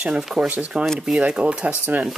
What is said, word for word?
Of course, is going to be like Old Testament